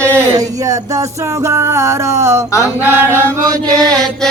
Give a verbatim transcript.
सैयद सुघारो अंगण मुझे